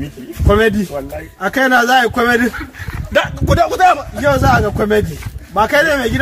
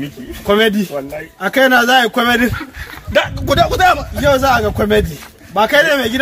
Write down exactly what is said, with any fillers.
Comedy. Wallahi. A kai na za a yi comedy. Da guda guda yau za a ga comedy. Ba kai ne mai gida.